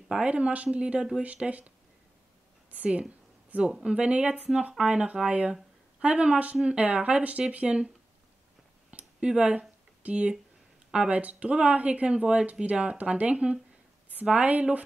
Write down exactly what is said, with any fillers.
beide Maschenglieder durchstecht, zehn. So, und wenn ihr jetzt noch eine Reihe halbe Maschen, äh, halbe Stäbchen über die Arbeit drüber häkeln wollt, wieder dran denken, zwei Luft